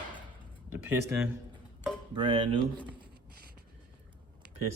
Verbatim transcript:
The piston, brand new.